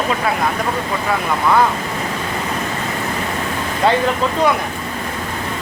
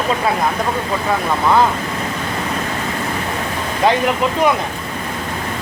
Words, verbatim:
கொட்டாங்க, அந்த பக்கம் கொட்டுறாங்களாமா. இதில் கொட்டுவாங்க.